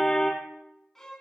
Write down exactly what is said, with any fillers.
(no speech)